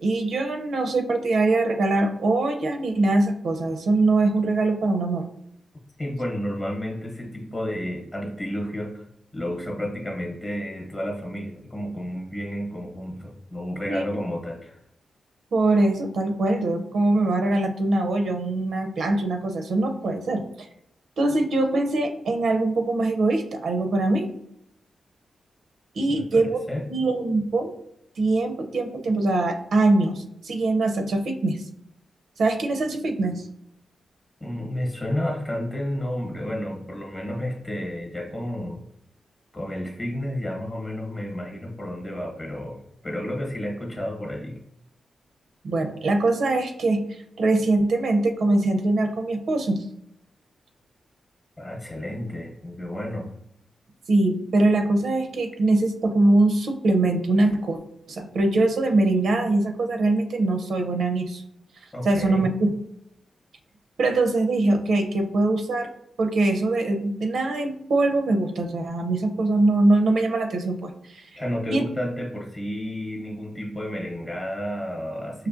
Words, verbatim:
Y yo no soy partidaria de regalar ollas ni nada de esas cosas. Eso no es un regalo para un amor. Y bueno, normalmente ese tipo de artilugio lo usa prácticamente toda la familia, como con un bien en conjunto, no un regalo Sí. como tal. Por eso, tal cual. Entonces, ¿cómo me va a regalar tú una olla, una plancha, una cosa? Eso no puede ser. Entonces yo pensé en algo un poco más egoísta, algo para mí. Me Y llevo parece. tiempo, tiempo, tiempo, tiempo, o sea, años siguiendo a Sacha Fitness. ¿Sabes quién es Sacha Fitness? Mm, Me suena bastante el nombre, bueno, por lo menos este, ya con, con el fitness ya más o menos me imagino por dónde va, pero, pero creo que sí la he escuchado por allí. Bueno, la cosa es que recientemente comencé a entrenar con mi esposo. Ah, excelente, qué bueno. Sí, pero la cosa es que necesito como un suplemento, una cosa. Pero yo eso de merengadas y esas cosas realmente no soy buena en eso. O sea, Ok, eso no me gusta. Pero entonces dije, ok, ¿qué puedo usar? Porque eso de, de nada en polvo me gusta. O sea, a mí esas cosas no, no, no me llaman la atención, pues. o sea, ¿no te Y gusta de por sí ningún tipo de merengada así?